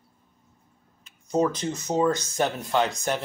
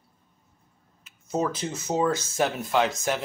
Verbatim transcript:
four two four, seven five seven